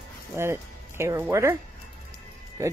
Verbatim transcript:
Let it, okay, rewarder.